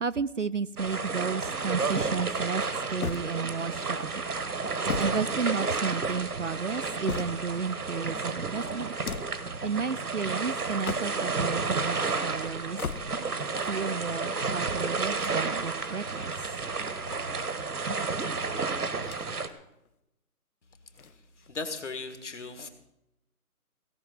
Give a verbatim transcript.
Having savings made those transitions less scary and more strategic. Investing helps maintain progress even during periods of investment. In my experience, financial preparation makes higher risk feel more calculated than if reckless. That's very true.